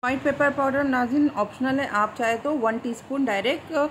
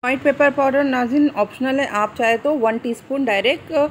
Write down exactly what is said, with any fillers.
white pepper powder नाज़रीन optional है, आप चाहे तो वन टीस्पून डायरेक्ट